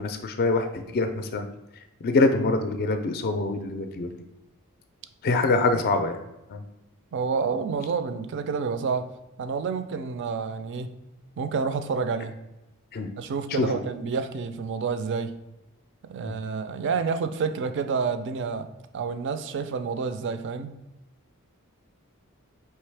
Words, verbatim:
بس كل شوية واحد ييجي لك مثلًا اللي جاي لك بمرض واللي جاي لك بإصابة واللي واللي فهي حاجة حاجة صعبة يعني فاهم؟ هو أول موضوع بن- كده كده بيبقى صعب. أنا والله ممكن آه، يعني إيه، ممكن أروح أتفرج عليه، أشوف كده هو شوفه. كان بيحكي في الموضوع إزاي. آه، يعني آخد فكرة كده الدنيا أو الناس شايفة الموضوع إزاي، فاهم؟